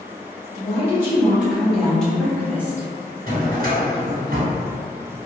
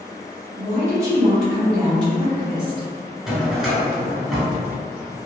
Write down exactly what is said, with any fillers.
Why did you not come down to breakfast?